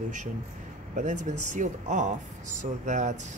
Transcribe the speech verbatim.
solution, but then it's been sealed off so that